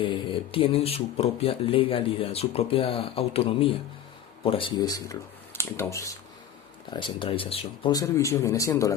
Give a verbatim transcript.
eh, tienen su propia legalidad, su propia autonomía, por así decirlo. Entonces, la descentralización por servicios viene siendo la